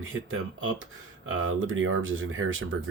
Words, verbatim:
hit them up. Uh, Liberty Arms is in Harrisonburg,